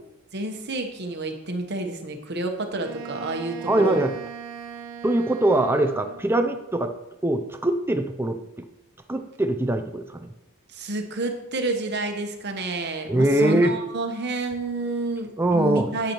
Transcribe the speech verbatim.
全盛期には行ってみたいですね。クレオパトラとか、ああいうところ。はいはいはい。ということは、あれですか、ピラミッドがを作ってるところって、作ってる時代ってことですかね。作ってる時代ですかね。えまあ、そえの辺うん。みたい